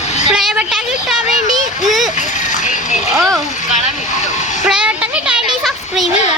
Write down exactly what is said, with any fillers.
പ്രിയപ്പെട്ട കിട്ടാൻ വേണ്ടി ഓ പ്രിയപ്പെട്ട കിട്ടാൻ വേണ്ടി സബ്സ്ക്രൈബ് ചെയ്യുക.